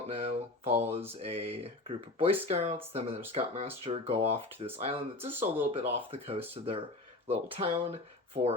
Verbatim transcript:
now follows a group of Boy Scouts. Them and their Scoutmaster go off to this island that's just a little bit off the coast of their little town for